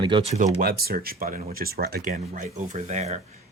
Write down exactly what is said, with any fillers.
to go to the web search button, which is right, again right over there.